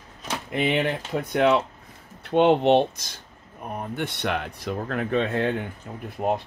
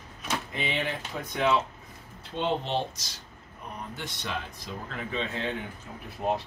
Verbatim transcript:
and it puts out twelve volts on this side. So we're going to go ahead and I just lost